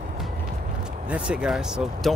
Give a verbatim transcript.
That's it, guys. So don't